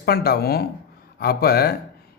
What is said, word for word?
Expand ஆகும். அப்போ